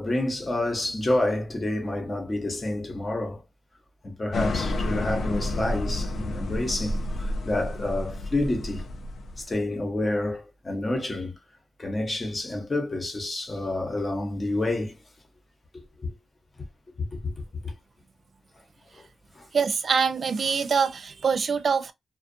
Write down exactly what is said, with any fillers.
brings us joy today might not be the same tomorrow. And perhaps true happiness lies in embracing that uh, fluidity, staying aware and nurturing connections and purposes uh, along the way. Yes, and maybe the pursuit of